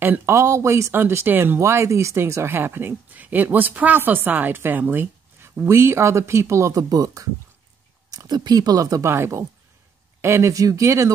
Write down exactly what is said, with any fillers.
and always understand why these things are happening. It was prophesied, family. We are the people of the book, the people of the Bible. And if you get in the